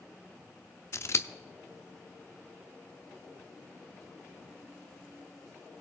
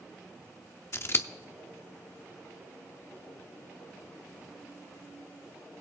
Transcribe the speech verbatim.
(no speech)